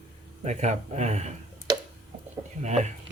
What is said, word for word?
นะครับอ่านะ